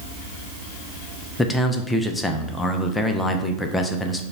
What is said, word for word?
The towns of Puget Sound are of a very lively, progressive, and